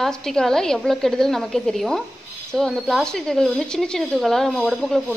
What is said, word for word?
பிளாஸ்டிக்கால எவ்வளவு கெடுதல் நமக்கே தெரியும். சோ அந்த பிளாஸ்டிக் துகள் வந்து சின்ன சின்ன துகளா நம்ம உடம்புக்குள்ள